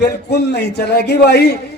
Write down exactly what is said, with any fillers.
बिल्कुल नहीं चलेगी भाई।